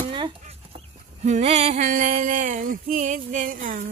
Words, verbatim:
na.